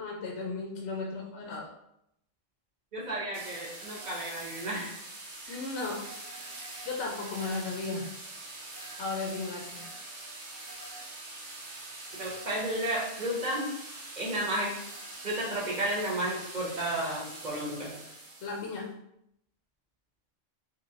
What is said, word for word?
ante tres mil kilómetros cuadrados. Yo sabía que nunca la iba a adivinar. No, yo tampoco me la sabía. Ahora es bien así. ¿Te gusta decir la fruta? Es la más, fruta tropical es la más exportada por Honduras. La piña.